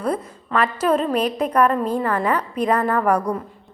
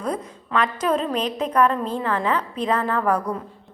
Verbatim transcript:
மற்றொரு மேட்டைக்கார மீனான பிரானாவாகும்.